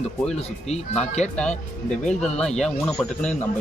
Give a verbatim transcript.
இந்த கோயிலை சுற்றி நான் கேட்டேன், இந்த வேல்கள்லாம் ஏன் ஊனப்பட்டுக்குன்னு நம்ம